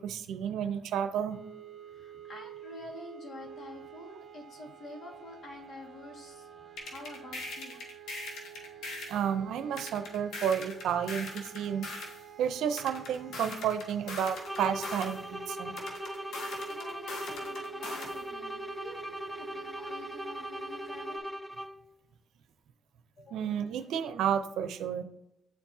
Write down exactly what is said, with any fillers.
cuisine when you travel? I really enjoy Thai food. It's so flavorful and diverse. How about you? Um, I'm a sucker for Italian cuisine. There's just something comforting about pasta and pizza. Mm, eating out for sure.